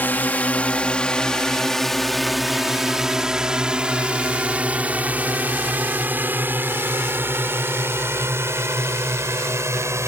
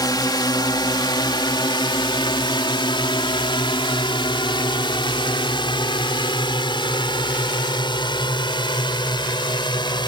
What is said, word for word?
(no speech)